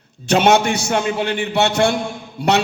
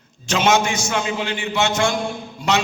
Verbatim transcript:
জামাতে ইসলামী বলে নির্বাচন